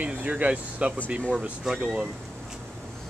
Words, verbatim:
Your guys' stuff would be more of a struggle of